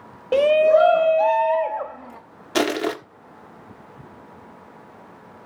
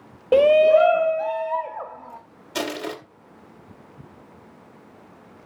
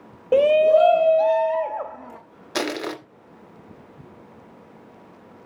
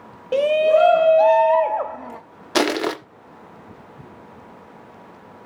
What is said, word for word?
(no speech)